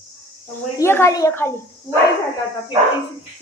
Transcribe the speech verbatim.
ये खाली ये खाली वय झालं आता फिफ्टी सिक्स